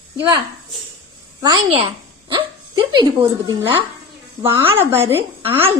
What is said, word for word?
இங்க வா வாங்க திருப்பிட்டு போகுது பாத்தீங்களா வாழை பாரு ஆள்